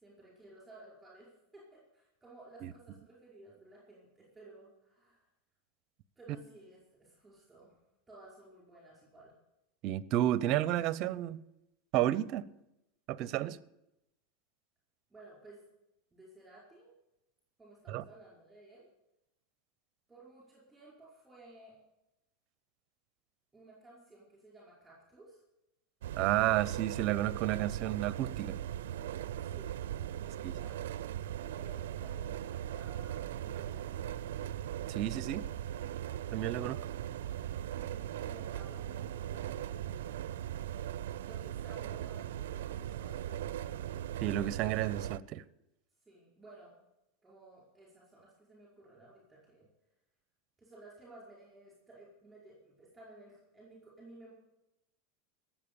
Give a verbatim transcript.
Siempre quiero saber cuáles, como las Y- cosas preferidas de la gente, pero, pero sí, es, es justo. Todas son muy buenas igual. ¿Y tú tienes alguna canción favorita? ¿Has pensado en eso? Bueno, pues de Cerati, como estamos ¿No? hablando de él, por mucho tiempo fue una canción que se llama Cactus. Ah, sí, sí, la conozco, una canción acústica. Sí, Sí, sí, sí, sí, también la conozco. me llama mucho la atención. Lo que sangra de Soda Stereo. Sí, lo que sangra es de Soda Stereo. Sí, bueno, como esas son las que se me ocurren ahorita que, que son las que más me, est- me lle- están en, el- en mi, co- en mi